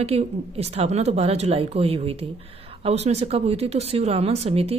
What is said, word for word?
की स्थापना तो बारह जुलाई को ही हुई थी। अब उसमें से कब हुई थी, तो शिवरामन समिति